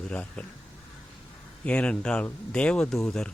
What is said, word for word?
ஏனென்றால் தேவதூதர்